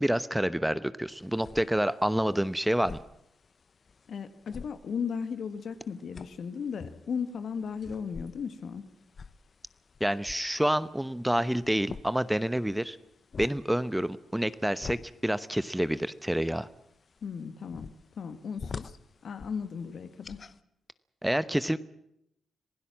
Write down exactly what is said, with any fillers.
Biraz karabiber döküyorsun. Bu noktaya kadar anlamadığın bir şey var mı? Ee, acaba un dahil olacak mı diye düşündüm de un falan dahil olmuyor değil mi şu an? Yani şu an un dahil değil ama denenebilir. Benim öngörüm un eklersek biraz kesilebilir tereyağı. Hmm, tamam tamam unsuz. Aa, anladım buraya kadar. Eğer kesim